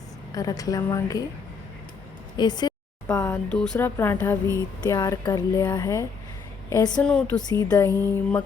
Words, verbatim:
ਰੱਖ ਲਵਾਂਗੇ। ਇਸੇ ਆਪਾਂ ਦੂਸਰਾ ਪਰਾਂਠਾ ਵੀ ਤਿਆਰ ਕਰ ਲਿਆ ਹੈ। ਇਸ ਨੂੰ ਤੁਸੀਂ ਦਹੀਂ